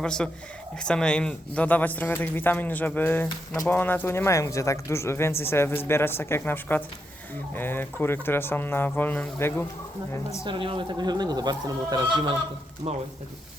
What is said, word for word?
Po prostu chcemy im dodawać trochę tych witamin, żeby, no bo one tu nie mają gdzie tak dużo więcej sobie wyzbierać, tak jak na przykład e, kury, które są na wolnym biegu. No więc... teraz nie mamy tego zielonego za bardzo, no bo teraz zima to mało jest takich